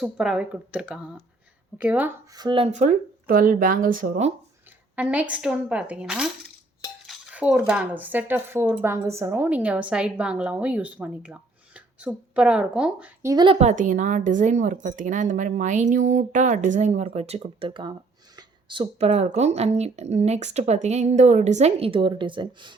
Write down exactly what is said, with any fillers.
சூப்பராகவே கொடுத்துருக்காங்க. ஓகேவா, full and full twelve bangles வரும். அண்ட் நெக்ஸ்ட் ஒன்று பார்த்தீங்கன்னா four bangles, set of four bangles வரும். நீங்கள் சைட் பேங்கிளாகவும் யூஸ் பண்ணிக்கலாம். சூப்பராக இருக்கும். இதில் பார்த்தீங்கன்னா டிசைன் ஒர்க் பார்த்தீங்கன்னா இந்த மாதிரி மைன்யூட்டாக டிசைன் ஒர்க் வச்சு கொடுத்துருக்காங்க. சூப்பராக இருக்கும். அண்ட் நெக்ஸ்ட்டு பார்த்தீங்கன்னா இந்த ஒரு டிசைன், இது ஒரு டிசைன்.